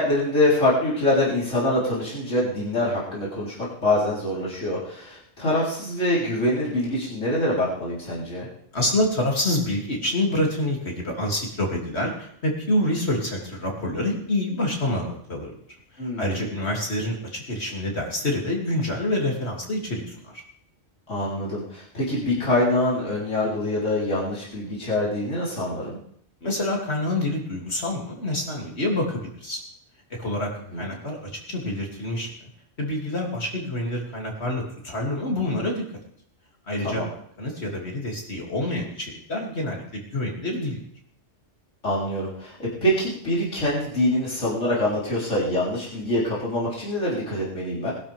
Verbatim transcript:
Farklı ülkelerden insanlarla tanışınca dinler hakkında konuşmak bazen zorlaşıyor. Tarafsız ve güvenilir bilgi için nerelere bakmalıyım sence? Aslında tarafsız bilgi için Britannica gibi ansiklopediler ve Pew Research Center raporları iyi başlama noktalarıdır. Hmm, Ayrıca üniversitelerin açık erişimli dersleri de güncel ve referanslı içerik sunar. anladım. Peki bir kaynağın ön yargılı ya da yanlış bilgi içerdiğini nasıl anlarım? Mesela kaynağın dili duygusal mı, nesnel mi diye bakabiliriz. Ek olarak Hmm, kaynaklar açıkça belirtilmiş mi ve bilgiler başka güvenilir kaynaklarla tutarlı mı, bunlara dikkat et. Ayrıca tamam. kanıt ya da veri desteği olmayan içerikler genellikle güvenilir değildir. Anlıyorum. E, peki biri kendi dinini savunarak anlatıyorsa yanlış bilgiye kapılmamak için nelere dikkat etmeliyim ben?